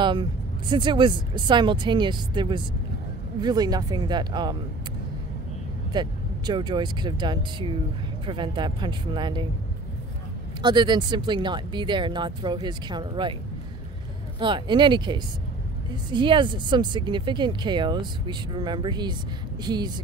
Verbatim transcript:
Um, since it was simultaneous, there was really nothing that um, that Joe Joyce could have done to prevent that punch from landing, other than simply not be there and not throw his counter right. Uh, in any case, he has some significant K Os. We should remember he's he's